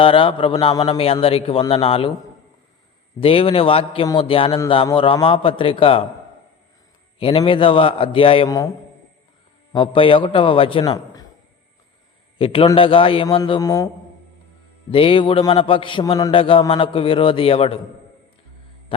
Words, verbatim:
ప్రభునామన మీ అందరికీ వందనాలు. దేవుని వాక్యము ధ్యానందాము. రోమాపత్రిక ఎనిమిదవ అధ్యాయము ముప్పై ఒకటవ వచనం. ఇట్లుండగా ఏమందుము, దేవుడు మన పక్షమునుండగా మనకు విరోధి ఎవడు?